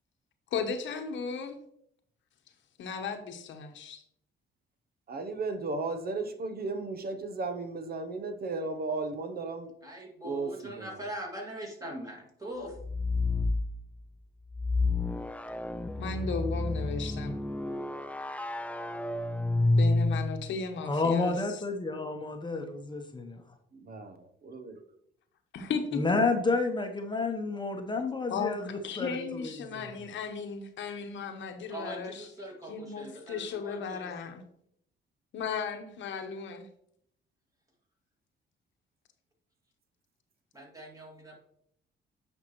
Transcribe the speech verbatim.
کد چند بود؟ نود بیست و هشت. علی بنتو حاضرش کن که یه موشک زمین به زمین تهران و آلمان دارم. ای بابا چون نفر اول نوشتم من توف. من دوم نوشتم. بین من و تو یه مافیا آماده شد یا آماده روز سینما. نه برو بریم. نه دایی مگه من مردم بازی از دوست داره تو میشه من این امین امین محمدی رو براش این مفتشو ببرم. من معلومه من دنگمو میدم